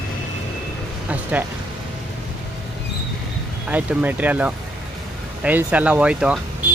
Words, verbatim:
ಅಷ್ಟೇ. ಆಯಿತು, material tiles ಎಲ್ಲ ಹೋಯ್ತು.